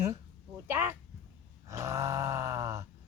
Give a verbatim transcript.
หูจักอ่า